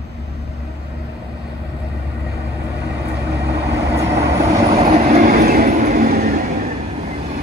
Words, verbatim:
(no speech)